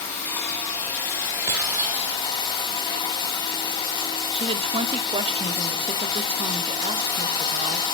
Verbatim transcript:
She had twenty questions on the tip of her tongue to ask Mister God.